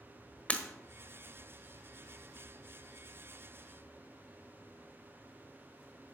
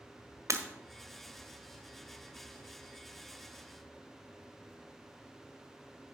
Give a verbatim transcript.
(no speech)